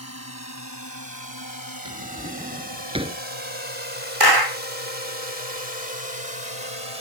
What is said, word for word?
(no speech)